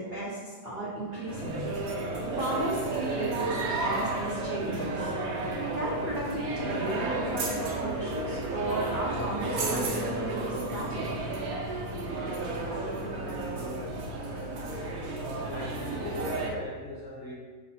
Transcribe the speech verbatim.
pests are increasing. Farmers see resistance as changes. Can productivity be functions or are farmers considered static?